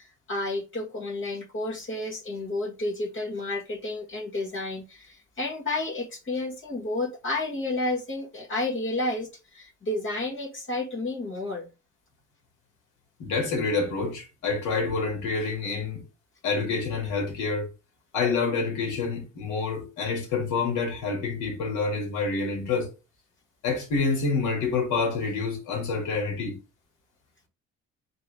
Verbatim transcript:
I took online courses in both digital marketing and design, and by experiencing both, I realizing I realized design excited me more. That's a great approach. I tried volunteering in education and healthcare. I loved education more, and it's confirmed that helping people learn is my real interest. Experiencing multiple paths reduce uncertainty.